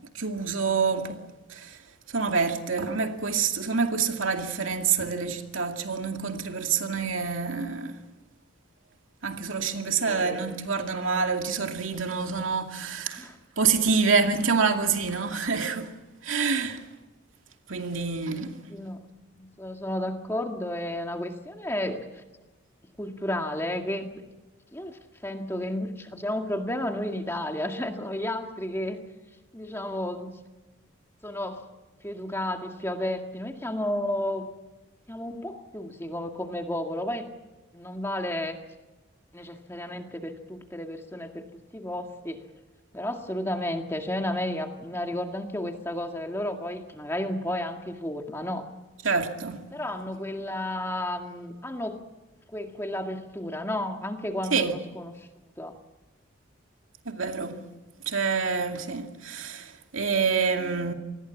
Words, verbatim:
chiuso, sono aperte. A me questo, secondo me questo fa la differenza delle città, cioè quando incontri persone che anche solo scendi per strada e non ti guardano male o ti sorridono, sono positive, mettiamola così, no? Ecco. Quindi No, sono sono d'accordo, è una questione culturale che io sento che abbiamo un problema noi in Italia, cioè sono gli altri che diciamo sono più educati, più aperti, noi siamo, siamo un po' chiusi come, come popolo, poi non vale necessariamente per tutte le persone e per tutti i posti, però assolutamente, cioè in America, me la ricordo anche io questa cosa, che loro poi magari un po' è anche forma, no? certo, Però hanno quella, hanno que- quell'apertura, no? Anche quando è uno sì. sconosciuto. È vero, cioè, sì. Ehm,